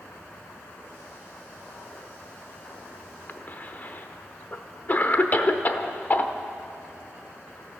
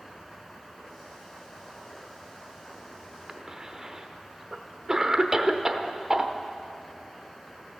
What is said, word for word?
(no speech)